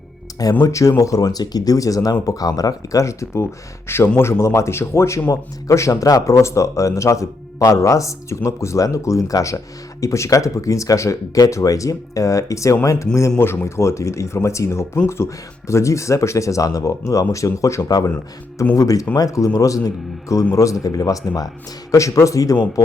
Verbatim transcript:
Ми чуємо охоронця, який дивиться за нами по камерах і каже, типу, що можемо ламати, що хочемо. Коротше, нам треба просто нажати пару раз цю кнопку зелену, коли він каже, і почекати, поки він скаже «get ready», і в цей момент ми не можемо відходити від інформаційного пункту, бо тоді все почнеться заново. Ну, а ми ж цього не хочемо, правильно. Тому виберіть момент, коли морозивника, коли морозивника біля вас немає. Коротше, просто їдемо по